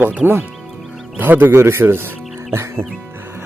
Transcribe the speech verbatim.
Tamam. Daha da görüşürüz.